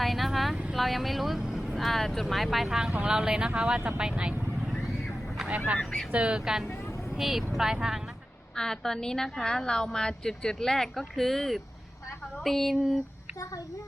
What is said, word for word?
ไปนะคะเรายังไม่รู้จุดหมายปลายทางของเราเลยนะคะว่าจะไปไหนไปค่ะเจอกันที่ปลายทางนะคะอ่าตอนนี้นะคะเรามาจุดจุดแรกก็คือตีน